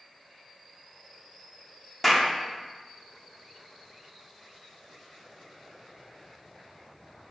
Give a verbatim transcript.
(no speech)